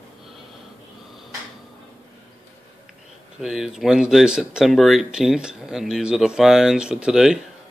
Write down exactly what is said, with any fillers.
Today is Wednesday, September eighteenth, and these are the finds for today.